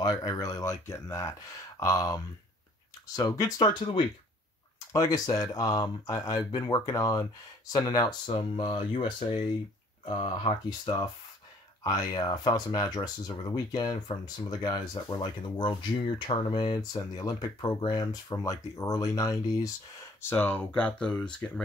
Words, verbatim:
I, I really like getting that. Um, so good start to the week. Like I said, um, I, I've been working on sending out some uh, U S A uh, hockey stuff. I uh, found some addresses over the weekend from some of the guys that were like in the World Junior tournaments and the Olympic programs from like the early nineties. So got those getting ready